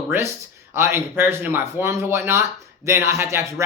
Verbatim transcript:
wrist uh, in comparison to my forearms or whatnot, then I have to actually wrap